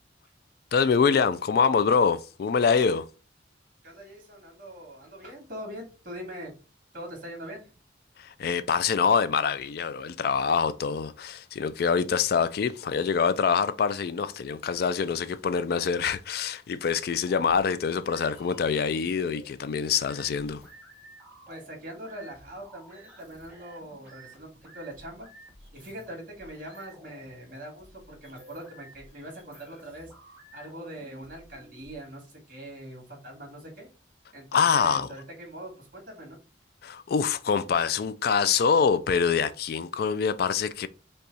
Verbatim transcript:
Entonces, mi William, ¿cómo vamos, bro? ¿Cómo me le ha ido? ¿Qué onda, Jason? Ando, ando bien, todo bien. Tú dime, ¿todo te está yendo bien? Eh, parce, no, de maravilla, bro, el trabajo, todo. Sino que ahorita estaba aquí, había llegado a trabajar, parce, y no, tenía un cansancio, no sé qué ponerme a hacer. Y pues quise llamar y todo eso para saber cómo te había ido y qué también estabas haciendo. Pues aquí ando relajado también, también ando regresando un poquito de la chamba. Y fíjate, ahorita que me llamas me, me da gusto porque me acuerdo que me, que me ibas a contar la otra vez algo de una alcaldía, no sé qué, un fantasma, no sé qué. Entonces, Ah, ahorita que hay modo, pues cuéntame, ¿no? uf, compa, es un caso, pero de aquí en Colombia parece que